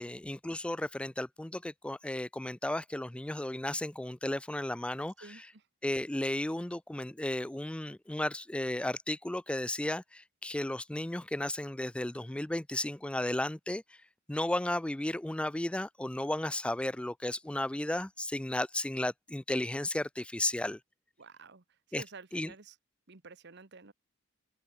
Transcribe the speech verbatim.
Eh, incluso referente al punto que co eh, comentabas que los niños de hoy nacen con un teléfono en la mano, Sí. eh, leí un documen eh, un un ars eh, artículo que decía que los niños que nacen desde el dos mil veinticinco en adelante no van a vivir una vida o no van a saber lo que es una vida sin na sin la inteligencia artificial. Guau. Sí, o Es sea, al in final es impresionante, ¿no?